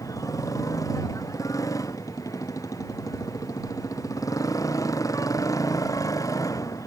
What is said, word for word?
(no speech)